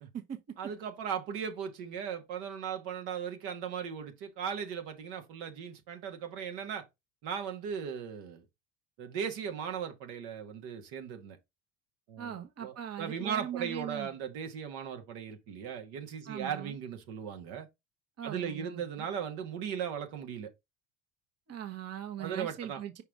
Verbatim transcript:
அதுக்கப்புறம் அப்படியே போச்சுங்க. பதினொன்னாவது, பன்னெண்டாவது வரைக்கும் அந்த மாரி ஓடுச்சு. காலேஜ்ல பார்த்தீங்கன்னா, ஃபுல்லா ஜீன்ஸ் பேண்ட். அதுக்கப்புறம் என்னன்னா, நான் வந்து தேசிய மாணவர் படையில வந்து சேர்ந்திருந்தேன். ஓ! அ அப்ப ஒ அதுக்கு வேற விமானப்படையோட மாதிரியான அந்த தேசிய மாணவர் படை இருக்கு இல்லையா? என்சிசி ஆமா. ஏர் விங்ன்னு சொல்லுவாங்க. அதுல ஓஹோஹோ! இருந்ததுனால வந்து முடியெல்லாம் வளர்க்க முடியல. ஆஹா! உங்க சதுர ஹேர் வட்ட ஸ்டைல் தான். போயிடுச்சு.